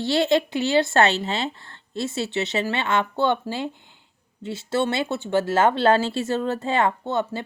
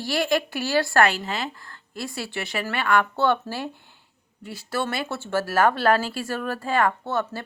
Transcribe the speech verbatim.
ये एक clear sign है। इस सिचुएशन में आपको अपने रिश्तों में कुछ बदलाव लाने की ज़रूरत है। आपको अपने